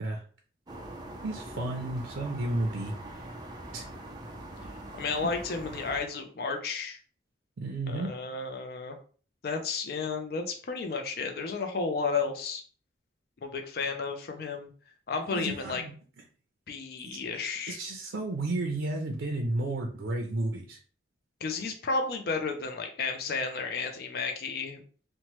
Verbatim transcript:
Yeah. He's fun, so I'll give him a B. I mean, I liked him in the Ides of March. Mm-hmm. Uh, that's, yeah, that's pretty much it. There's not a whole lot else I'm a big fan of from him. I'm putting him in, like, B-ish. It's just so weird he hasn't been in more great movies. Because he's probably better than, like, Adam Sandler, Anthony Mackie,